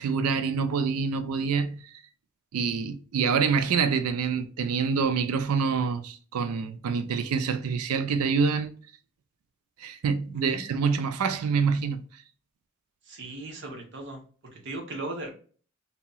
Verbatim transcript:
figurar y no podía, y no podía. Y, y ahora imagínate tenen, teniendo micrófonos con, con inteligencia artificial que te ayudan, debe ser mucho más fácil, me imagino. Sí, sobre todo, porque te digo que luego de,